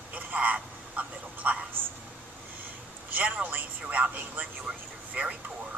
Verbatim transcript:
it had a middle class. Generally, throughout England, you were either very poor